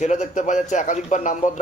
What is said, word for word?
সেটা দেখতে পাওয়া যাচ্ছে একাধিকবার নামবদলা